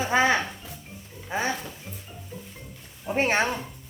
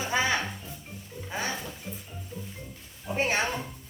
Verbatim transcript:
ค่ะฮะเอาพี่ยัง